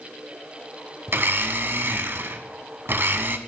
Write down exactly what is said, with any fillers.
(no speech)